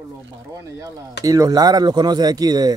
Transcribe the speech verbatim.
Los varones ya la... ¿Y los Lara los conoces aquí de...?